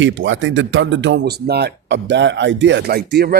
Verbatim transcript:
people. I think the Thunderdome was not a bad idea. Like theoretically,